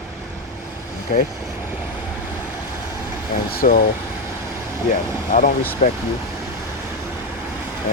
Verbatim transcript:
Okay? And so, yeah, I don't respect you.